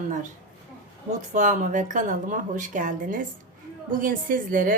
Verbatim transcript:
Mutfağıma ve kanalıma hoş geldiniz. Bugün sizlere